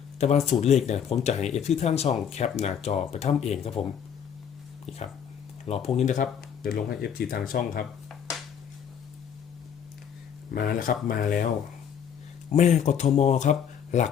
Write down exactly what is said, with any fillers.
แต่ว่าสูตรเลขเนี่ยผมจะให้เอฟซีทางช่องแคปหน้าจอไปทำเองครับผมนี่ครับรอพวกนี้นะครับเดี๋ยวลงให้ เอฟ ซี ทางช่องครับมาแล้วครับมาแล้วแม่กทมครับหลัก